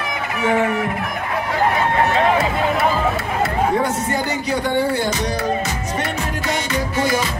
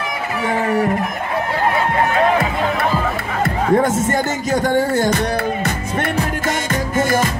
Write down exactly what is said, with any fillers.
yang ya masih siading kita dulu ya spin di tangan kuya